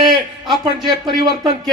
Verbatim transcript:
आपण जे परिवर्तन